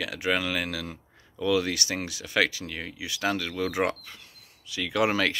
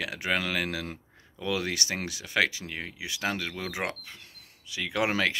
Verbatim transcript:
get adrenaline and all of these things affecting you, your standard will drop. So you got to make